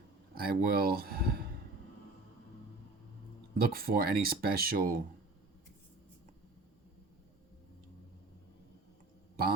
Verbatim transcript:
I will look for any special